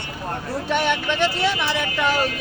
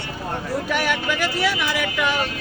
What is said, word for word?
দুইটা এক ব্যাগে দিয়ে আর একটা